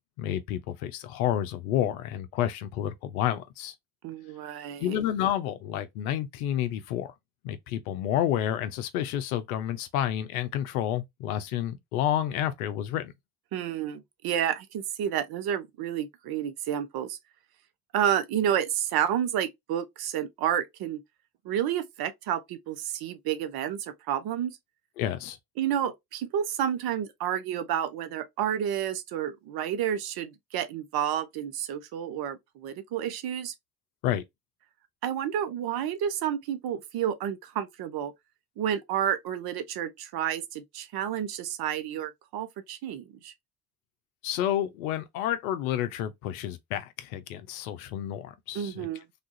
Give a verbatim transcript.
made people face the horrors of war and question political violence. Even Right. a novel like nineteen eighty-four made people more aware and suspicious of government spying and control, lasting long after it was written. Hmm. Yeah, I can see that. Those are really great examples. Uh, you know, it sounds like books and art can really affect how people see big events or problems. Yes. You know, people sometimes argue about whether artists or writers should get involved in social or political issues. Right. I wonder, why do some people feel uncomfortable when art or literature tries to challenge society or call for change? So, when art or literature pushes back against social norms, it can Mhm.